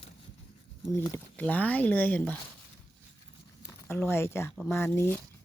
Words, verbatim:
มือหลายเลยเห็นปะอร่อยจ้ะประมาณนี้